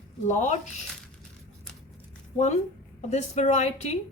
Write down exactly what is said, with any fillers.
large one of this variety.